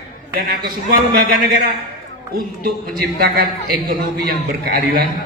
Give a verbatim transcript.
dan aku semua lembaga negara untuk menciptakan ekonomi yang berkeadilan,